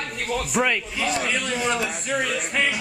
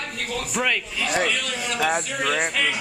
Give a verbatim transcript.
Break. He's dealing one of the serious